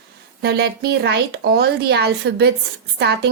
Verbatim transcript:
Now let me write all the alphabets starting